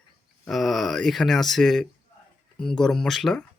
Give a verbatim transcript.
এখানে আছে গরম মশলা।